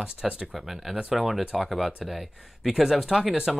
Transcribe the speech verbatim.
test equipment, and that's what I wanted to talk about today. Because I was talking to someone